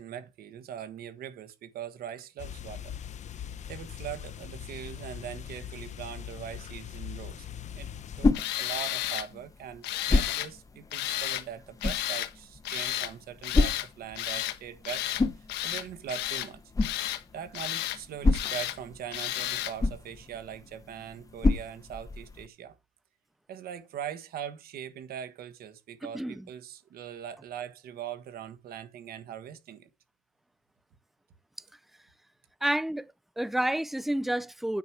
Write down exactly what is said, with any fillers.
Mud fields are near rivers because rice loves water. They would flood the fields and then carefully plant the rice seeds in rows. It took a lot of hard work, and after this, people discovered that the best rice came from certain types of land that stayed wet but didn't flood too much. That knowledge slowly spread from China to other parts of Asia like Japan, Korea, and Southeast Asia. It's like rice helped shape entire cultures because people's li- lives revolved around planting and harvesting it. And rice isn't just food.